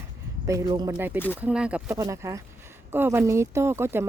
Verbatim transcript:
ไปลงบันไดไปดูข้างล่างกับโต้นะคะก็วันนี้โต้ก็จะ